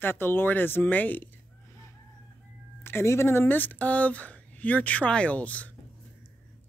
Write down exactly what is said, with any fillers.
that the Lord has made. And even in the midst of your trials,